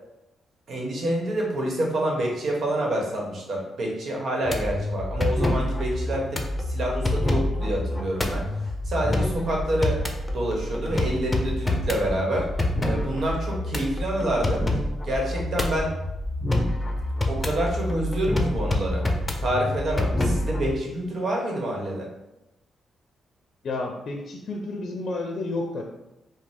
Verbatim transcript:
Endişelendiğinde de polise falan, bekçiye falan haber salmışlar. Bekçi hala gerçi var ama o zamanki bekçiler de silah ruhsatı yoktu diye hatırlıyorum ben. Sadece sokaklara dolaşıyordu ve ellerinde düdükle beraber. Bunlar çok keyifli anılardı. Gerçekten ben o kadar çok özlüyorum ki bu anıları. Tarif edemem. Sizde bekçi kültürü var mıydı mahallede? Ya bekçi kültürü bizim mahallede yok da.